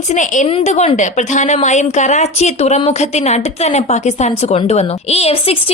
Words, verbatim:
ിനെ എന്തുകൊണ്ട് പ്രധാനമായും കറാച്ചി തുറമുഖത്തിനടുത്ത് തന്നെ പാകിസ്ഥാൻസ് കൊണ്ടുവന്നു? ഈ എഫ് സിക്സ്റ്റി